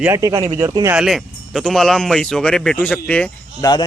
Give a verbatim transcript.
या ठिकाणी जर तुम्ही आले तर तुम्हाला म्हैस वगैरे भेटू शकते. दादा